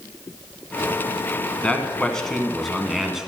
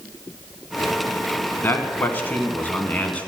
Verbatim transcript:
That question was unanswered.